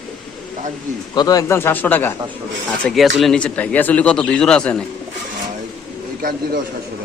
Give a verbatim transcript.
কত? একদম সাতশো টাকা। আচ্ছা গ্যাস উলি নিচেরটা, গ্যাস উলি কত? দুই জোড়া আছে না?